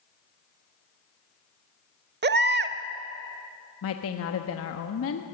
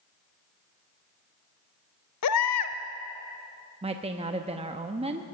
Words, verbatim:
Might they not have been our own men?